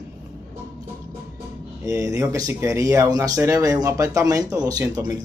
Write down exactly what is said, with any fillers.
Eh, dijo que si quería una Serie B, un apartamento, doscientos mil